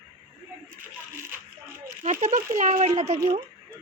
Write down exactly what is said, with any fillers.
आता बघ तुला आवडला तर घेऊ.